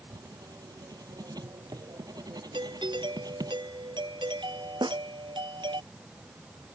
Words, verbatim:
(no speech)